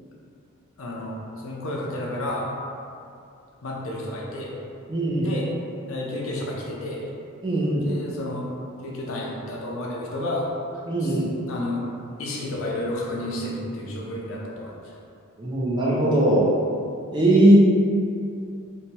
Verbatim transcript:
あの、それに声をかけながら待ってる人がいて、で、えー救急車が来てて、で、その救急隊員だと思われる人が、しあの、意識とかいろいろ確認してるっていう状況になったと思いました。うん、なるほど。ええ